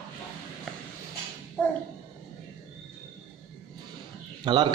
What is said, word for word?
நல்லா இருக்கு.